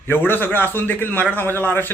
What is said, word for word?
एवढं सगळं असून देखील मराठा समाजाला आरक्षण